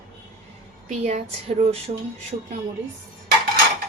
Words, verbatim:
পেঁয়াজ, রসুন, শুকনো মরিচ